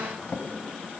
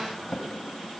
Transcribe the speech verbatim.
(no speech)